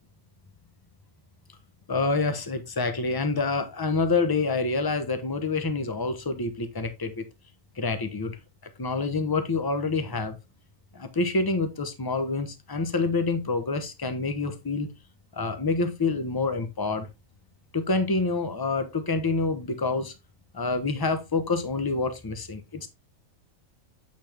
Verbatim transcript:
Uh, yes, exactly. And uh, another day, I realized that motivation is also deeply connected with gratitude, acknowledging what you already have, appreciating with the small wins, and celebrating progress can make you feel uh, make you feel more empowered to continue uh, to continue because uh, we have focus only what's missing. It's